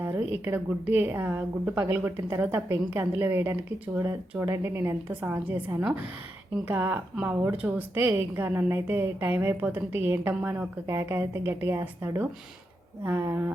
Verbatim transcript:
ఇక్కడ గుడ్డి గుడ్డు పగలగొట్టిన తర్వాత ఆ పెంకి అందులో వేయడానికి చూడ చూడండి నేను ఎంత సాన్ చేశానో. ఇంకా మా వాడు చూస్తే ఇంకా నన్నైతే టైం అయిపోతుంటే ఏంటమ్మా అని ఒక కేక అయితే గట్టిగా వేస్తాడు.